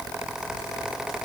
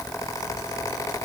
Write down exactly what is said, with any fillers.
(no speech)